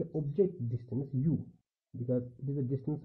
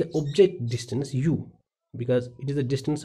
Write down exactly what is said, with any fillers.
the object distance u, because it is the distance